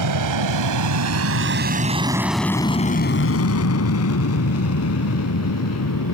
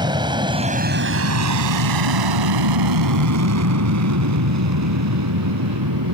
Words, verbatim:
(no speech)